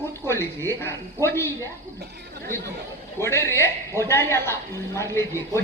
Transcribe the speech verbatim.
ಕೂತ್ಕೊಳ್ಳಿಸಿ ಕೊಡಿ ಕೊಡರಿ ಕೊಡಾರಿ ಅಲ್ಲ ಮರ್ಲಿಜಿ